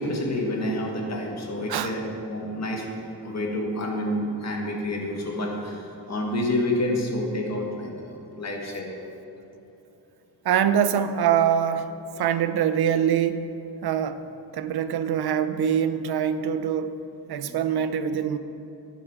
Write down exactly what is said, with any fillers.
especially when I have the time. So it's a nice way to unwind and be creative. So, but on busy weekends, so take out like lifesaver. And the some uh, find it really uh, temperature to have been trying to do experiment within